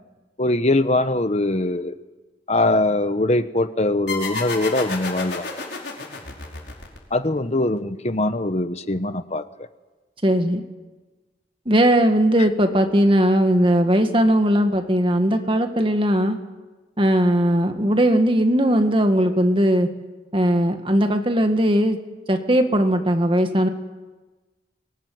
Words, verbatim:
ஒரு இயல்பான ஒரு ஆ உடை போட்ட ஒரு உணர்வோட அவங்க வாழ்வாங்க. அது வந்து ஒரு முக்கியமான ஒரு விஷயமா நான் பார்க்குறேன். சரி. வேற வந்து இப்ப பார்த்தீங்கன்னா, இந்த வயசானவங்கலாம் பார்த்தீங்கன்னா, அந்த காலத்துலலாம் அ உடை வந்து இன்னும் வந்து அவங்களுக்கு வந்து அ அந்த காலத்துல வந்து சட்டையே போட மாட்டாங்க வயசான